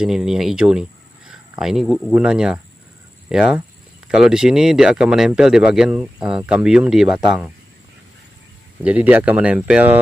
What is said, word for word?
Ini nih yang hijau nih. Nah, ini gunanya ya. Kalau di sini dia akan menempel di bagian uh, kambium di batang. Jadi dia akan menempel